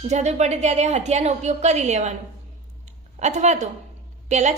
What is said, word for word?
જરૂર પડે ત્યારે હથિયારનો ઉપયોગ કરી લેવાનો, અથવા તો પહેલાં